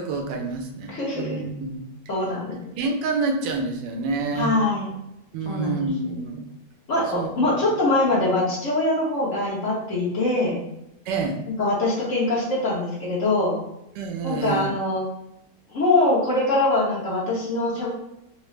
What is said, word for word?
くわかりますね。うん。喧嘩になっちゃうんですよね。うそうなんです。ん。ま、おま、ちょっそう。と前までは父親の方が威張っていて、ええ。なんか私と喧嘩してたんですけれど、えええなんかあえええ。の、もうこれからはなんか私のしょ